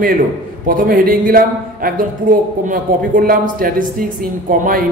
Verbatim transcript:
এলো প্রথমে হেডিং দিলাম একদম পুরো কপি করলাম স্ট্যাটিস্টিক্স ইন কমা